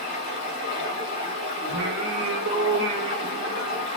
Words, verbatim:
(no speech)